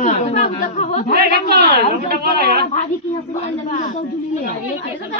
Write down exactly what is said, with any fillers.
भाभी की यहाँ से